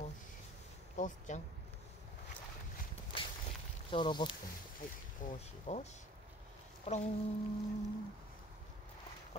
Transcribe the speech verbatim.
ボスちゃん。ちょうどボスちゃん。はい、ゴシゴシ。コロン。コ